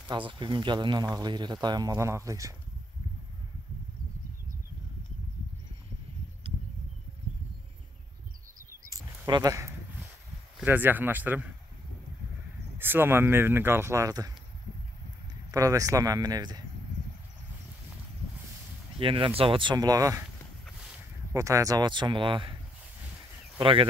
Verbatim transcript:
Yazıq bibim gəlindən ağlayır, elə dayanmadan ağlayır. Burada biraz yaxınlaşdırım. İslam əmmin evinin qalıqlarıdır. Burada İslam əmmin evidir. Yenirəm Cavad Çambulağa. Otaya Cavad Çambulağa. Bura qədər